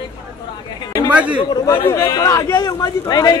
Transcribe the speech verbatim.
उमा जी थोड़ा आगे आइए, उमा जी। नहीं नहीं